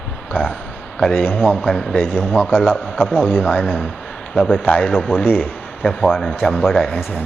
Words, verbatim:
ก็ก็ได้ร่วมกันได้อยู่ร่วมกับเรากับเราอยู่หน่อยหนึ่งเราไปตายลพบุรีแต่พอนั้นจำบ่ได้จังซี่